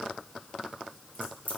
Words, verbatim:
(no speech)